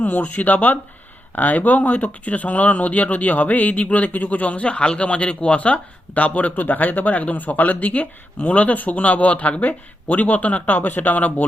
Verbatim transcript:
মুর্শিদাবাদ এবং হয়তো কিছুটা সংলগ্ন নদিয়া টদিয়া হবে। এই দিকগুলোতে কিছু কিছু অংশে হালকা মাঝারি কুয়াশা তারপর একটু দেখা যেতে পারে একদম সকালের দিকে। মূলত শুকনো আবহাওয়া থাকবে, পরিবর্তন একটা হবে সেটা আমরা বলবো।